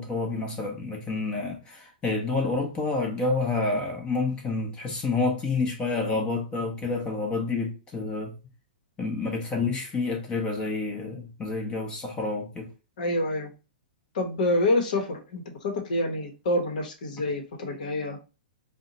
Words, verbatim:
ترابي مثلا، لكن آه، دول أوروبا جوها ممكن تحس إن هو طيني شوية، غابات بقى وكده، فالغابات دي بت ما بتخليش فيه أتربة زي زي الجو الصحراء وكده. ايوه ايوه. طب غير السفر انت بتخطط ليه؟ يعني تطور من نفسك ازاي الفتره الجايه؟